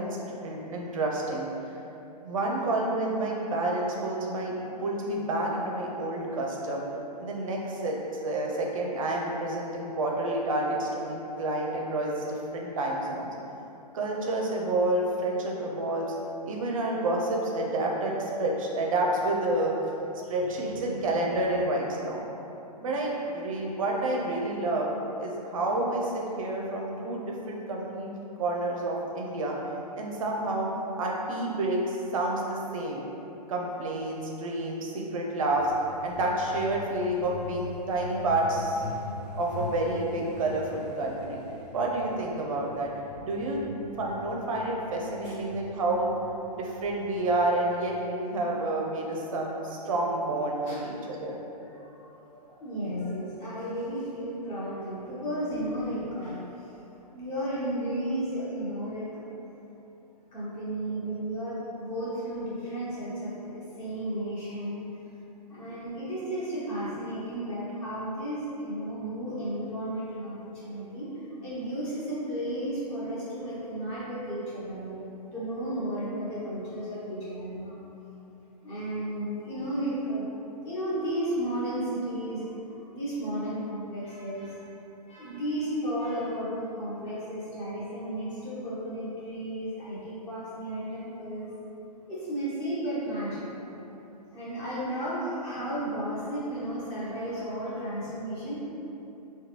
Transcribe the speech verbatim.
balanced and interesting. One call with my parents pulls my pulls me back into my old custom. The next set, uh, second, I am presenting quarterly targets to my client across different time zones. Cultures evolve, friendship evolves, even our gossips adapt and spread, adapts with the spreadsheets and calendar invites now. But I re- what I really love is how we sit here from two different complete corners of India and somehow our tea breaks sounds the same. Complaints, dreams, secret laughs, and that shared feeling of being tiny parts of a very big colorful country. What do you think about that? Do you fi- don't find it fascinating that how different we are and yet we have uh, made a some strong bond with each other? Yes, yes. I really feel proud too because you know, like uh, we are in these, uh, you know, like company when we are both from different sides of the same nation, and it is just fascinating that how this you know new environment and opportunity it gives us a place for us to like connect with each other, like to know more about the cultures of each other now. And you know like uh, you know these modern cities, these modern complexes, these tall apartment complexes rising next to coconut trees, I T parks near temples. It's messy but magical. And I love how gossip, you know, survives all transformation.